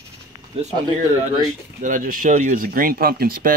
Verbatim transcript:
This one here that I, just, that I just showed you is a green pumpkin special.